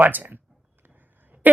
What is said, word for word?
પાછળ